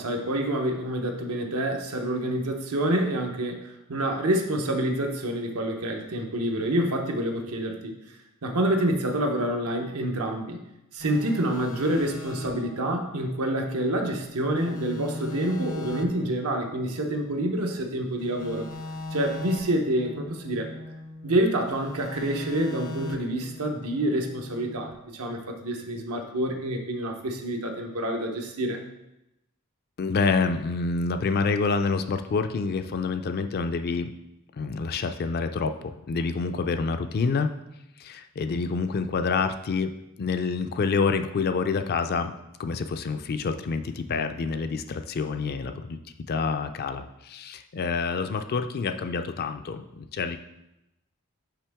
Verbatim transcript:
Sai, poi come ave come hai detto bene te, serve organizzazione e anche una responsabilizzazione di quello che è il tempo libero. Io infatti volevo chiederti, da quando avete iniziato a lavorare online entrambi, sentite una maggiore responsabilità in quella che è la gestione del vostro tempo, ovviamente in generale, quindi sia tempo libero sia tempo di lavoro? Cioè vi siete, come posso dire, vi ha aiutato anche a crescere da un punto di vista di responsabilità, diciamo il fatto di essere in smart working e quindi una flessibilità temporale da gestire? Beh, mhmm, la prima regola nello smart working è che fondamentalmente non devi, mhmm, lasciarti andare troppo. Devi comunque avere una routine e devi comunque inquadrarti nel in quelle ore in cui lavori da casa come se fossi in ufficio, altrimenti ti perdi nelle distrazioni e la produttività cala. Ehm, lo smart working ha cambiato tanto, cioè li